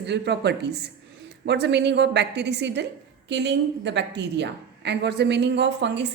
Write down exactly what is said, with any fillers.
properties. What's the meaning of bactericidal? Killing the bacteria. And what's the meaning of fungicidal?